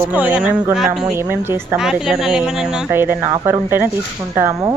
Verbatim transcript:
మేము ఏమేమి కొన్నాము, ఏమేమి చేస్తాము, రెగ్యులర్గా ఏమేమి ఉంటాయి, ఏదైనా ఆఫర్ ఉంటేనే తీసుకుంటాము.